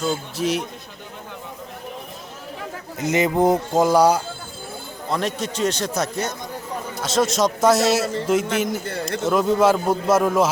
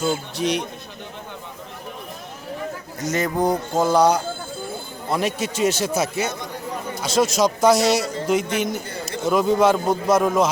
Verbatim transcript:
সবজি, লেবু, কলা অনেক কিছু এসে থাকে। আসলে সপ্তাহে দুই দিন রবিবার বুধবার হলো